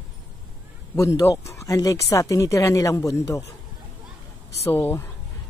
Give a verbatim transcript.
bundok, unlike sa tinitirhan nilang bundok. So,